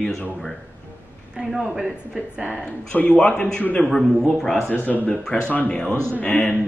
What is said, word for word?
is over. I know, but it's a bit sad. So you walk them through the removal process of the press-on nails, mm-hmm. and